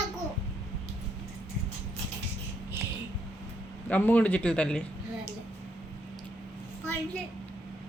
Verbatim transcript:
అమ్ముగుండు జిట్లు తల్లి